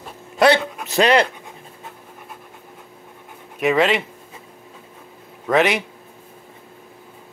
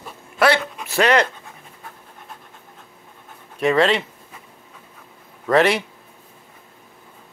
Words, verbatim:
Hey, sit. Okay, ready? Ready?